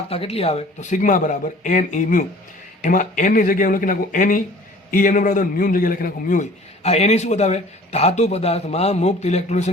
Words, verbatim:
કેટલી આવે તો સિગ્મા બરાબર એન ઈ મ્યુ. એમાં એન ની જગ્યાએ હું લખી નાખું એન ઈ, ઈ એમને બરાબર મ્યુ ની જગ્યાએ લખી નાખું મ્યુ. આ એન ઈ શું બતાવે? ધાતુ પદાર્થમાં મુક્ત ઇલેક્ટ્રોન